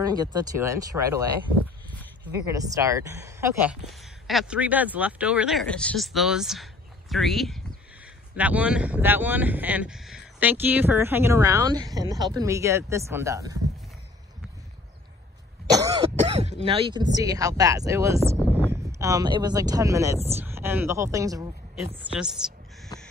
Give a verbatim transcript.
and get the two inch right away if you're gonna start. Okay, I got three beds left over there. It's just those three, that one, that one, and thank you for hanging around and helping me get this one done. Now you can see how fast it was. Um, it was like ten minutes, and the whole thing's, it's just,